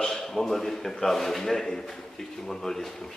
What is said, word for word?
монолітне правильно, не і тільки монолітним.